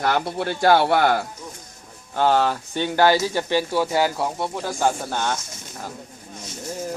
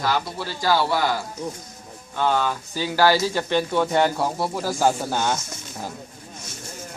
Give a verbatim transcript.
ถามพระพุทธเจ้าว่าสิ่งใดที่จะเป็นตัวแทนของพระพุทธศาสนา